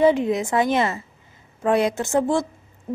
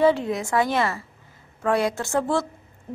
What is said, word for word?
di desanya. Proyek tersebut